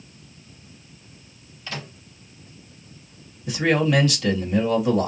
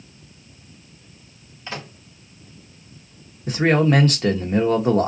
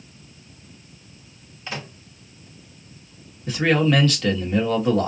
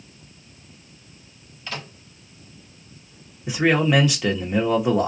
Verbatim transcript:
The three old men stood in the middle of the lot.